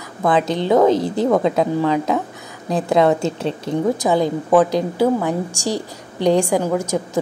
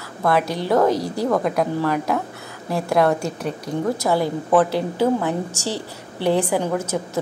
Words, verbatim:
వాటిల్లో ఇది ఒకటన్నమాట. నేత్రావతి ట్రెక్కింగ్ చాలా ఇంపార్టెంట్, మంచి ప్లేస్ అని కూడా చెప్తున్నారు.